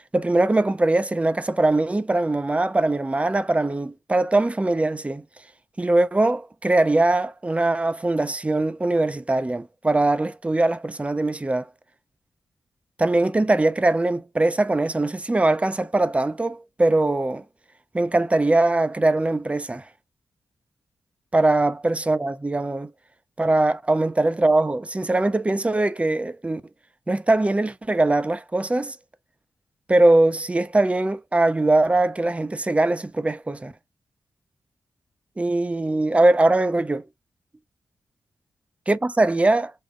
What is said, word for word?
Lo primero que me compraría sería una casa para mí, para mi mamá, para mi hermana, para mí, para toda mi familia en sí. Y luego crearía una fundación universitaria para darle estudio a las personas de mi ciudad. También intentaría crear una empresa con eso. No sé si me va a alcanzar para tanto, pero me encantaría crear una empresa para personas, digamos, para aumentar el trabajo. Sinceramente pienso de que mm, no está bien el regalar las cosas, pero sí está bien ayudar a que la gente se gane sus propias cosas. Y a ver, ahora vengo yo. ¿Qué pasaría?